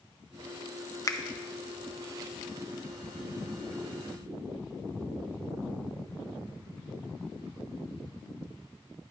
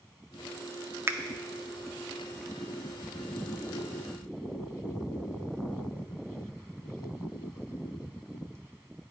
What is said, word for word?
(no speech)